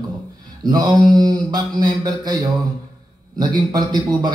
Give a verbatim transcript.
Noong back member kayo, naging party po ba